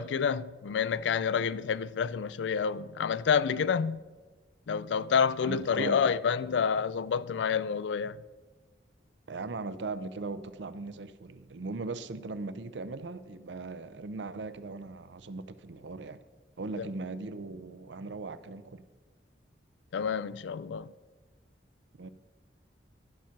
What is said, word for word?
كده، بما انك يعني راجل بتحب الفراخ المشوية أوي، عملتها قبل كده؟ لو لو تعرف تقول لي الطريقة عملتها يبقى انت ظبطت معايا الموضوع يعني. يا عم، عملتها قبل كده وبتطلع مني زي الفل. المهم بس انت لما تيجي تعملها يبقى رن عليا كده وانا هظبطك في الحوار يعني. اقول لك تمام. المقادير وهنروق على الكلام كله. تمام ان شاء الله.